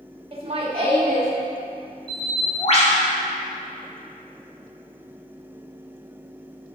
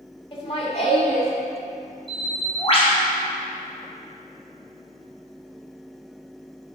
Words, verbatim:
If my aim is